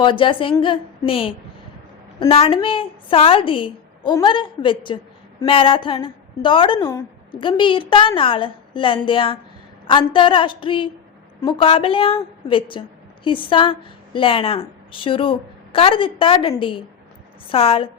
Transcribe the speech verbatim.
ਫੌਜਾ ਸਿੰਘ ਨੇ ਉਣਾਨਵੇਂ ਸਾਲ ਦੀ ਉਮਰ ਵਿੱਚ ਮੈਰਾਥਨ ਦੌੜ ਨੂੰ ਗੰਭੀਰਤਾ ਨਾਲ ਲੈਂਦਿਆਂ ਅੰਤਰਰਾਸ਼ਟਰੀ ਮੁਕਾਬਲਿਆਂ ਵਿੱਚ ਹਿੱਸਾ ਲੈਣਾ ਸ਼ੁਰੂ ਕਰ ਦਿੱਤਾ। ਡੰਡੀ ਸਾਲ